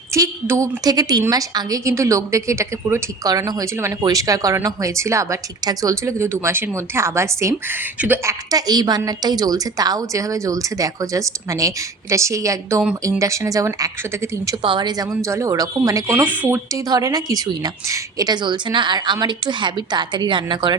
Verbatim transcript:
ঠিক দু থেকে তিন মাস আগে কিন্তু লোক ডেকে এটাকে পুরো ঠিক করানো হয়েছিল, মানে পরিষ্কার করানো হয়েছিল, আবার ঠিকঠাক চলছিল। কিন্তু দু মাসের মধ্যে আবার সেম, শুধু একটা এই বার্নারটাই জ্বলছে, তাও যেভাবে জ্বলছে দেখো জাস্ট, মানে এটা সেই একদম ইন্ডাকশানে যেমন একশো থেকে তিনশো পাওয়ারে যেমন জ্বলে ওরকম, মানে কোনো ফুটই ধরে না, কিছুই না, এটা জ্বলছে না। আর আমার একটু হ্যাবিট তাড়াতাড়ি রান্না করার,